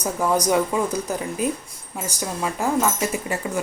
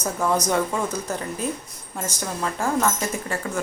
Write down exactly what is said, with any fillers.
గాజు అవి కూడా వదులుతారండి, మన ఇష్టం అన్నమాట. నాకైతే ఇక్కడ ఎక్కడ